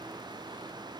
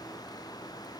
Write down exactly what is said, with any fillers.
(no speech)